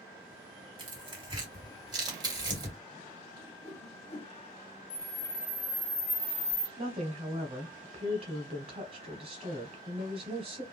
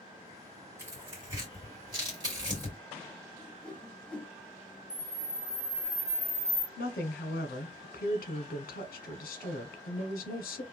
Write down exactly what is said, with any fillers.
Nothing, however, appeared to have been touched or disturbed, and there was no